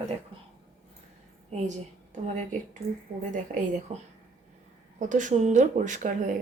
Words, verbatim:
দেখো এই যে তোমাদেরকে একটু পরে দেখা, এই দেখো কত সুন্দর পরিষ্কার হয়ে গেছে।